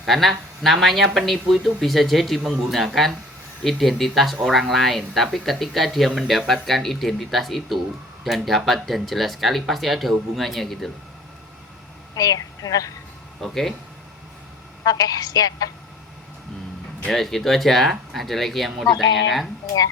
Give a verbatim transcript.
Karena namanya penipu itu bisa jadi menggunakan identitas orang lain, tapi ketika dia mendapatkan identitas itu dan dapat dan jelas sekali, pasti ada hubungannya gitu loh. Iya, benar. Oke? Oke, siap. Hmm, ya, gitu aja. Ada lagi yang mau Oke, ditanyakan? Iya.